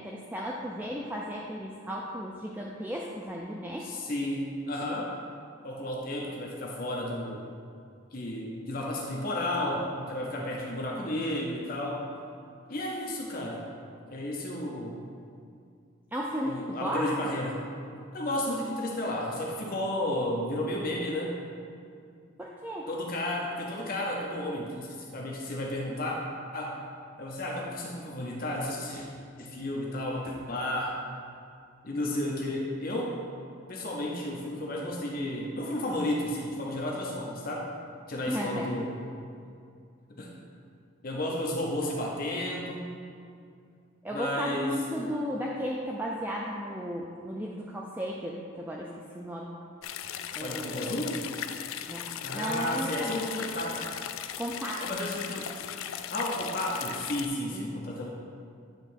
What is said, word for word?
Se ela tu vê fazer aqueles cálculos gigantescos ali, né? Sim, aham. Calcular o tempo que vai ficar fora do. Que dilatação temporal, que vai ficar perto do buraco negro e tal. E é isso, cara. É esse o. É um filme que tu gosta? A Grande Barreira. Eu gosto muito de Interestelar, só que ficou. Virou meio meme, né? Por quê? Todo cara, porque todo cara, todo homem, especificamente, você vai perguntar. Ah, você, ah, qual que é o seu favorito? Ah, não sei se filme e tal, mar e não sei o que. Eu, pessoalmente, o filme que eu mais gostei de. Meu filme favorito, assim, de forma geral, é Transformers, tá? Tirar isso do. Eu gosto dos robôs se batendo. Eu mas... gostava muito do, daquele que é baseado no, no livro do Carl Sagan, que agora eu esqueci o nome. É, não, não, não, não. Contato. Ah, o Contato. Sim, sim, sim, Contato.